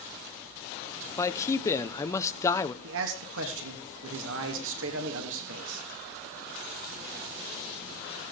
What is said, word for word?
If I keep in, I must die with... He asked the question with his eyes straight on the other's face.